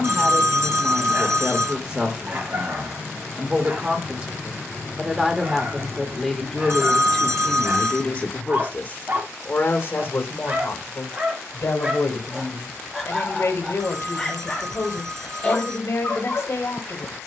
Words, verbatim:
had it in his mind that it dealt with self-respect and hold a conference with him. But it either happens that Lady Julia was too keen on the duties of the hostess, or else, as was more possible, Belle avoided the meeting. At any rate, a year or two to make his proposal, wanted to be married the next day afterwards.